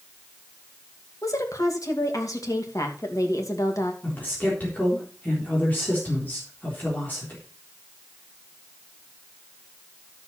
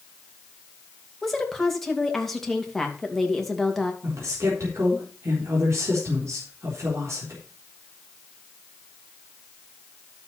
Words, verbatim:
Was it a positively ascertained fact that Lady Isabel died of the skeptical and other systems of philosophy?